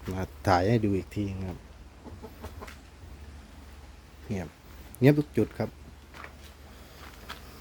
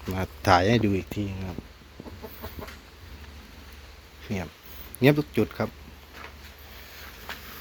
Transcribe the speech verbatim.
มาถ่ายให้ดูอีกทีครับเงียบเงียบทุกจุดครับ